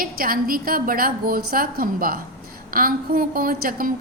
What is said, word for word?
एक चांदी का बड़ा गोल सा खंबा, आंखों को चकम